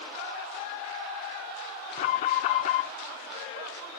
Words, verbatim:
(no speech)